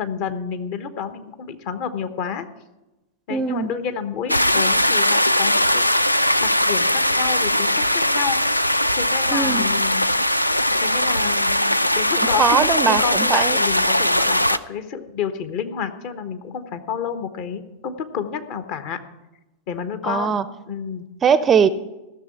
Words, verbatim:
dần dần mình đến lúc đó mình cũng không bị choáng ngợp nhiều quá. Đấy, nhưng mà Ừm. đương nhiên là mỗi bé thì nó sẽ có những cái đặc điểm khác nhau, rồi tính cách khác nhau. Thế nên là Ừm. thế nên là đến lúc Cũng đó khó, thì đúng không khi bà? con Cũng sinh ra thì phải mình có thể, gọi là, có cái sự điều chỉnh linh hoạt, chứ là mình cũng không phải follow một cái công thức cứng nhắc nào cả để mà nuôi con. Ờ, Ừm. thế thì